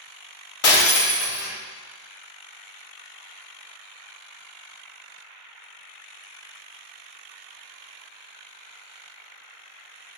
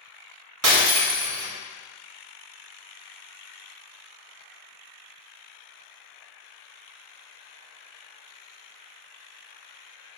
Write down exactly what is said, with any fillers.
(no speech)